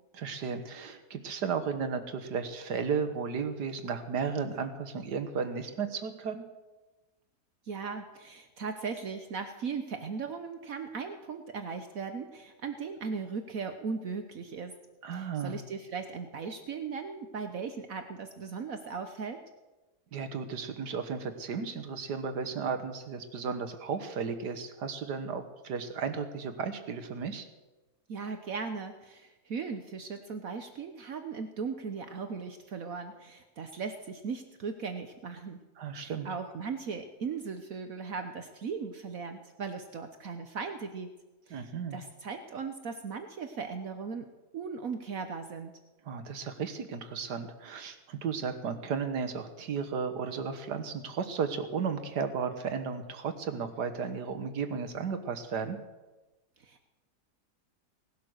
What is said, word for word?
Verstehe. Gibt es dann auch in der Natur vielleicht Fälle, wo Lebewesen nach mehreren Anpassungen irgendwann nicht mehr zurück können? Ja, tatsächlich. Nach vielen Veränderungen kann ein Punkt erreicht werden, an dem eine Rückkehr unmöglich ist. Soll ich Ah, dir vielleicht ein Beispiel nennen, bei welchen Arten das besonders auffällt? ja, du, das würde mich auf jeden Fall ziemlich interessieren, bei welchen Arten es jetzt besonders auffällig ist. Hast du denn auch vielleicht eindrückliche Beispiele für mich? Ja, gerne. Höhlenfische zum Beispiel haben im Dunkeln ihr Augenlicht verloren. Das lässt sich nicht rückgängig machen. Ah, stimmt. Auch manche Inselvögel haben das Fliegen verlernt, weil es dort keine Feinde gibt. Mhm. Das zeigt uns, dass manche Veränderungen unumkehrbar sind. Ah, das ist ja richtig interessant. Und du, sag mal, können denn jetzt auch Tiere oder sogar Pflanzen trotz solcher unumkehrbaren Veränderungen trotzdem noch weiter an ihre Umgebung jetzt angepasst werden?